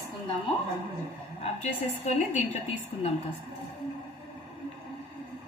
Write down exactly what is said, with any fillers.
తీసుకుందాము. ఆఫ్ చేసేసుకొని దీంట్లో తీసుకుందాం కాస్త.